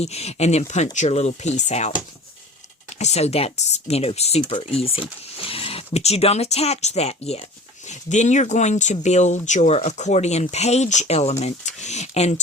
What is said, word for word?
and then punch your little piece out. So that's, you know, super easy. But you don't attach that yet. Then you're going to build your accordion page element. And